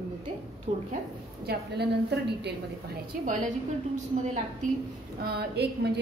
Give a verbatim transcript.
देते थोडक्यात, जे आपल्याला नंतर डिटेलमध्ये पाहायचे. बायोलॉजिकल टूल्समध्ये लागतील एक म्हणजे